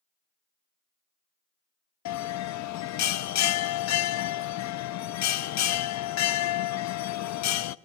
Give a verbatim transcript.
(no speech)